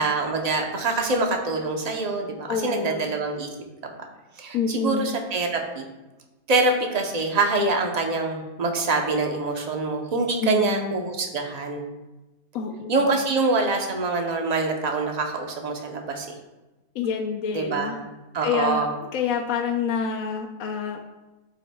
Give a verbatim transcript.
Ah, kumbaga baka kasi makatulong sa'yo, 'di ba, kasi Oo. nagdadalawang isip ka pa. Siguro Mm. sa therapy, therapy kasi hahayaan ka niyang magsabi ng emosyon mo, hindi ka niya Mm. huhusgahan. Yung Oo. kasi yung wala sa mga normal na taong nakakausap mo sa labas, eh. Iyan 'Di ba? din. Kaya Oo. kaya parang na, ah